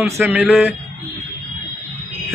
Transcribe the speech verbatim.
उनसे मिले।